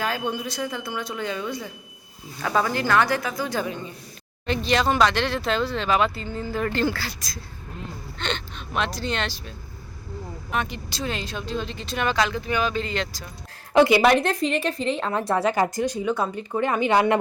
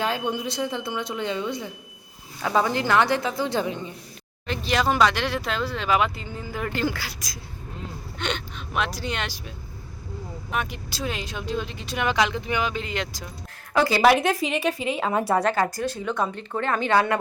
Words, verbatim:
যায় বন্ধুদের সাথে তাহলে তোমরা চলে যাবে, বুঝলে? আর বাবা যদি না যায় তাতেও যাবে নিয়ে গিয়ে এখন বাজারে যেতে হবে, বুঝলে? বাবা তিন দিন ধরে ডিম খাচ্ছে, মাছ নিয়ে আসবে। আমার কিচ্ছু নেই, সবজি ফবজি কিছু না। আবার কালকে তুমি আবার বেরিয়ে যাচ্ছ। ওকে, বাড়িতে ফিরে কে ফিরেই আমার যা যা কাজ ছিল সেগুলো কমপ্লিট করে আমি রান্না